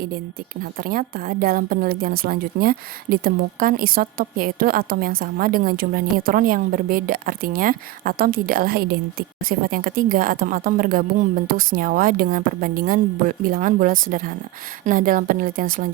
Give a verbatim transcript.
identik. Nah, ternyata dalam penelitian selanjutnya ditemukan isotop, yaitu atom yang sama dengan jumlah neutron yang berbeda. Artinya, atom tidaklah identik. Sifat yang ketiga, atom-atom bergabung membentuk senyawa dengan perbandingan bul- bilangan bulat sederhana. Nah, dalam penelitian selanjutnya